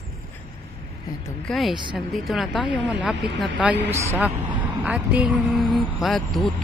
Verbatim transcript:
Eto guys, nandito na tayo, malapit na tayo sa ating patuto.